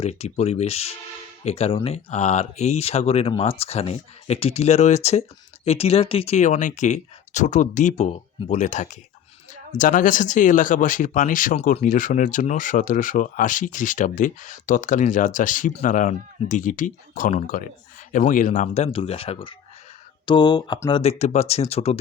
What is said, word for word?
স্বল্পদৈর্ঘ্য একটি পরিবেশ এ কারণে। আর এই সাগরের মাঝখানে একটি টিলা রয়েছে। এই টিলাটিকে অনেকে ছোট দ্বীপও বলে থাকে। জানা গেছে যে এলাকাবাসীর পানির সংকট নিরসনের জন্য সতেরোশো আশি খ্রিস্টাব্দে তৎকালীন রাজা শিবনারায়ণ দিঘিটি খনন করেন এবং এর নাম দেন দুর্গাসাগর। তো আপনারা দেখতে পাচ্ছেন ছোট